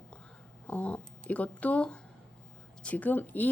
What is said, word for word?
어, 이것도 지금 이